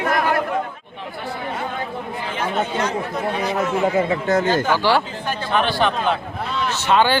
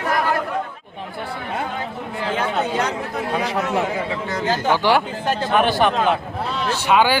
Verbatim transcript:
কত? সাড়ে সাত লাখ। সাড়ে